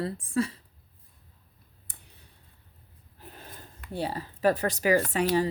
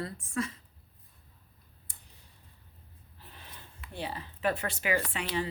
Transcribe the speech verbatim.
Yeah, but for Spirit saying